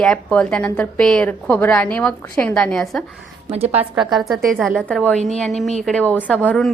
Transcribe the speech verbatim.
Apple, त्यानंतर पेर, खोबरा आणि मग शेंगदाणे असं म्हणजे पाच प्रकारचं ते झालं. तर वहिनी आणि मी इकडे वौसा भरून